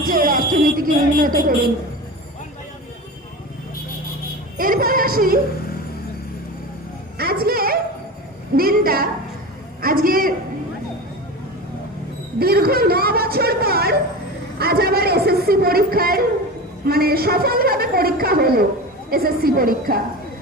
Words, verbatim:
রাষ্ট্রনীতিকে উন্নত করুন। এরপরে আসি আজকে দিনটা, আজকে দীর্ঘ ন বছর পর আজ আবার এসএসসি পরীক্ষায় মানে সফলভাবে পরীক্ষা হলো। এসএসসি পরীক্ষা